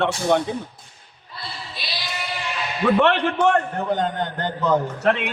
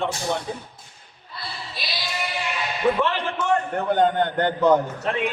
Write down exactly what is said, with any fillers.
Lakas ng one team. Good ball, good ball! Wala na, dead ball. Sorry.